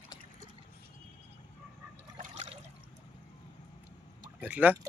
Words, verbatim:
घेतला.